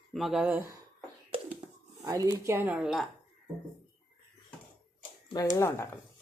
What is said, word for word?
നമുക്കത് അലിയിക്കാനുള്ള വെള്ളം ഉണ്ടാക്കണം.